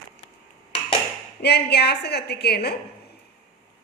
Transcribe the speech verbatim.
ഞാൻ ഗ്യാസ് കത്തിക്കുകയാണ്.